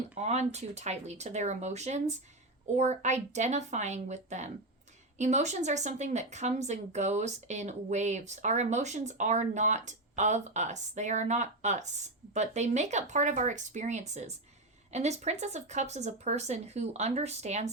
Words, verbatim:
on too tightly to their emotions or identifying with them. Emotions are something that comes and goes in waves. Our emotions are not of us. They are not us, but they make up part of our experiences. And this Princess of Cups is a person who understands